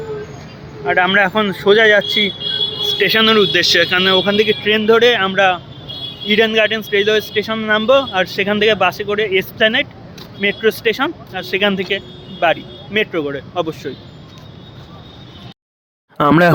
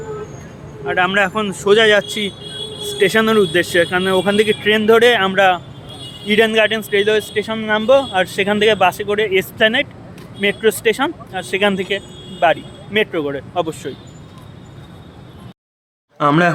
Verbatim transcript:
আর আমরা এখন সোজা যাচ্ছি স্টেশনের উদ্দেশ্যে, কারণ ওখান থেকে ট্রেন ধরে আমরা ইডেন গার্ডেন্স রেলওয়ে স্টেশন নামবো, আর সেখান থেকে বাসে করে এসপ্ল্যানেড মেট্রো স্টেশন, আর সেখান থেকে বাড়ি মেট্রো করে অবশ্যই। আমরা